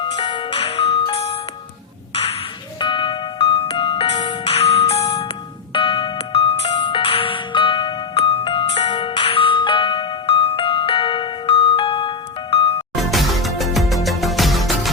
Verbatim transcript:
(no speech)